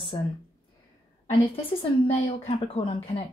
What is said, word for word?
person. And if this is a male Capricorn I'm connecting